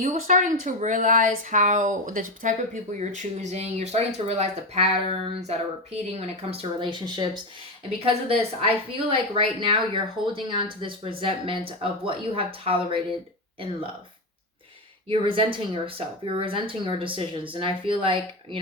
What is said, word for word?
you're starting to realize how the type of people you're choosing, you're starting to realize the patterns that are repeating when it comes to relationships. And because of this, I feel like right now you're holding on to this resentment of what you have tolerated in love. You're resenting yourself. You're resenting your decisions. And I feel like, you know,